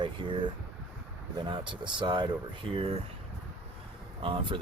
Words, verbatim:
right here, then out to the side over here. Um, for the